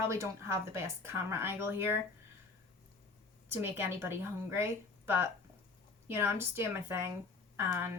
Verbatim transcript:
Probably don't have the best camera angle here to make anybody hungry, but you know, I'm just doing my thing, and